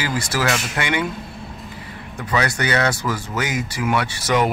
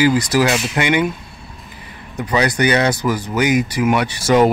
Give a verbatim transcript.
We still have the painting. The price they asked was way too much, so